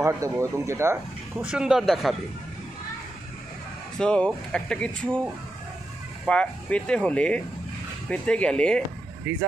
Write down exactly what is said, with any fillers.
উপহার দেবো এবং যেটা খুব সুন্দর দেখাবে। সো একটা কিছু পেতে হলে পেতে গেলে